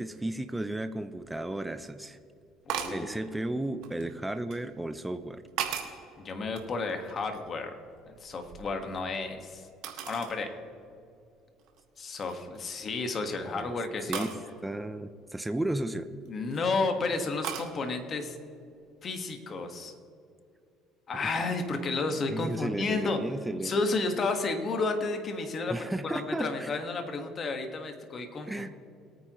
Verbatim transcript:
físicos de una computadora, socio. ¿El C P U, el hardware o el software? Yo me voy por el hardware. El software no es... Oh, no, espere. Soft... Sí, socio, el hardware que es sí, software. ¿Está... ¿Está seguro, socio? No, pero son los componentes físicos. Ay, ¿por qué lo estoy confundiendo? Socio, yo estaba seguro antes de que me hiciera la pregunta. Bueno, mientras me estaba haciendo la pregunta y ahorita me estoy confundiendo.